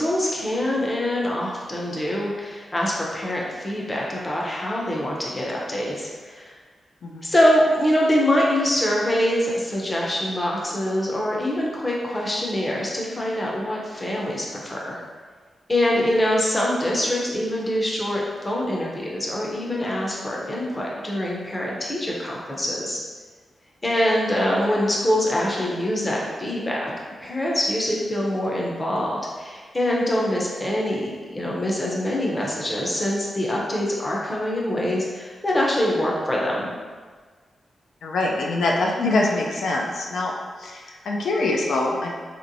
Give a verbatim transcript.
Schools can and often do ask for parent feedback about how they want to get updates. Mhm. So, you know, they might use surveys, suggestion boxes, or even quick questionnaires to find out what families prefer. And, you know, some districts even do short phone interviews or even ask for input during parent teacher conferences. And um, when schools actually use that feedback, parents usually feel more involved and don't miss any, you know, miss as many messages since the updates are coming in ways that actually work for them. You're right. I mean, that definitely does make sense. Now, I'm curious though,